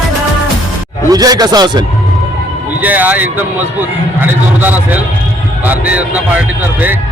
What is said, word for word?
विजय कसा असेल? विजय हा एकदम मजबूत आणि जोरदार असेल भारतीय जनता पार्टीतर्फे